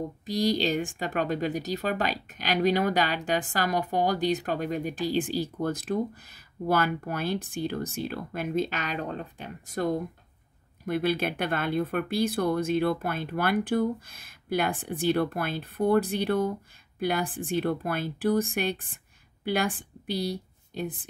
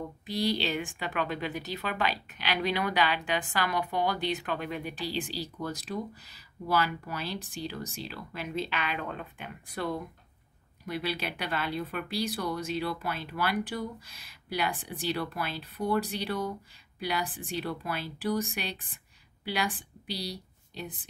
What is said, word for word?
P is the probability for bike, and we know that the sum of all these probability is equals to one point zero zero when we add all of them. So we will get the value for P. So zero point one two plus zero point four zero plus zero point two six plus P is